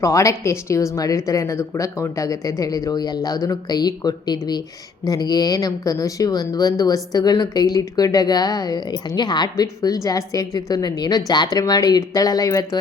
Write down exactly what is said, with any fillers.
Product ಎಷ್ಟು use ಮಾಡಿರ್ತಾರೆ ಅನ್ನೋದು ಕೂಡ ಕೌಂಟ್ ಆಗುತ್ತೆ ಅಂತ ಹೇಳಿದರು. ಎಲ್ಲದನ್ನು ಕೈ ಕೊಟ್ಟಿದ್ವಿ. ನನಗೆ ನಮ್ಮ ಕನುಷಿ ಒಂದು ಒಂದು ವಸ್ತುಗಳನ್ನ ಕೈಲಿ ಇಟ್ಕೊಂಡಾಗ ಹಾಗೆ ಹಾರ್ಟ್ ಬೀಟ್ ಫುಲ್ ಜಾಸ್ತಿ ಆಗ್ತಿತ್ತು. ನಾನು ಏನೋ ಜಾತ್ರೆ ಮಾಡಿ ಇಡ್ತಾಳಲ್ಲ ಇವತ್ತು